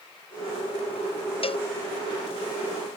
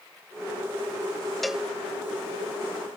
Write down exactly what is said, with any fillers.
(no speech)